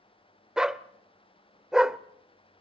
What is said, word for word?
(no speech)